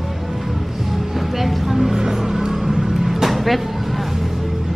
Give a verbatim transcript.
Red honey. Red